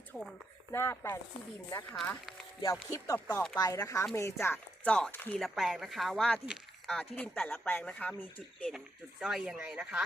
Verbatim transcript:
ชมหน้าแปลงที่ดินนะคะเดี๋ยวคลิปต่อๆไปนะคะเมย์จะเจาะทีละแปลงนะคะว่าที่ที่ดินแต่ละแปลงนะคะมีจุดเด่นจุดด้อยยังไงนะคะ